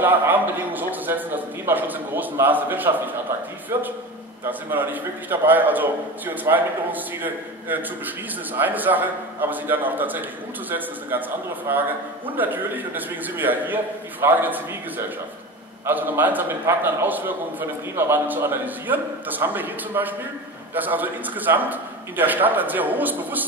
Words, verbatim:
Rahmenbedingungen so zu setzen, dass Klimaschutz im großen Maße wirtschaftlich attraktiv wird. Da sind wir noch nicht wirklich dabei. Also C O zwei Minderungsziele äh, zu beschließen ist eine Sache, aber sie dann auch tatsächlich umzusetzen ist eine ganz andere Frage. Und natürlich, und deswegen sind wir ja hier, die Frage der Zivilgesellschaft. Also gemeinsam mit Partnern Auswirkungen von dem Klimawandel zu analysieren. Das haben wir hier zum Beispiel, dass also insgesamt in der Stadt ein sehr hohes Bewusstsein